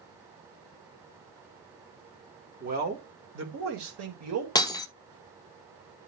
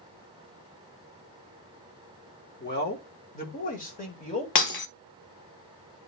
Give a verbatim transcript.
Well, the boys think the old